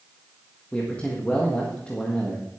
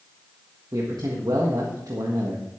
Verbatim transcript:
We have pretended well enough to one another.